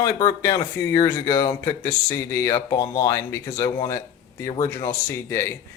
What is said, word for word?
I broke down a few years ago and picked this C D up online because I wanted the original C D.